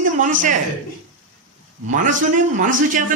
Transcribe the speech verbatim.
మనసే మనసుని మనసు చేత